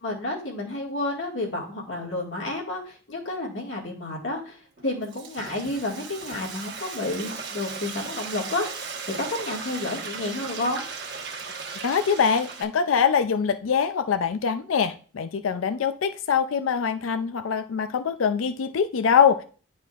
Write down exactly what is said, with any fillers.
Mình á thì mình hay quên á vì bận hoặc là lười mở app á, nhất á là mấy ngày bị mệt á, thì mình cũng ngại ghi vào mấy cái ngày mà hổng có bị được truyền cảm động lực á, thì có cách nào theo dõi nhẹ nhàng hơn được hông? Có chứ bạn, bạn có thể là dùng lịch dán hoặc là bảng trắng nè. Bạn chỉ cần đánh dấu tích sau khi mà hoàn thành hoặc là mà không có cần ghi chi tiết gì đâu.